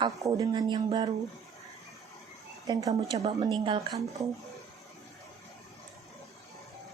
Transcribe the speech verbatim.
aku dengan yang baru, dan kamu coba meninggalkanku.